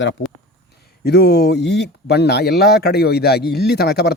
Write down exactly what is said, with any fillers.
ಇದರ ಪೂ ಇದು ಈ ಬಣ್ಣ ಎಲ್ಲ ಕಡೆಯೂ ಇದಾಗಿ ಇಲ್ಲಿ ತನಕ ಬರ್ತದೆ.